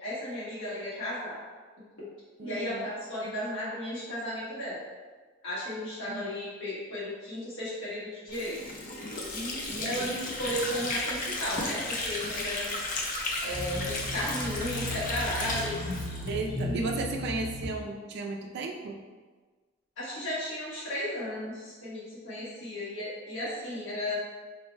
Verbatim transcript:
essa minha amiga, ela ia casar. E aí ela Uhum. participou ali das madrinhas de casamento dela. Acho que a gente estava Uhum. ali pe pelo quinto, sexto período de direito. E ela nos escolheu como a principal, né, porque nós éramos, eh, dois carrinhos separados. Eita, e vocês se conheciam tinha muito tempo? Acho que já tinha uns três anos que a gente se conhecia. E e assim, era